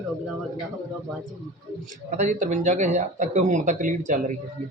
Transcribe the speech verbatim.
आता जी तिरवंजा के हज़ार तक ਹੁਣ तक लीड चल रही है।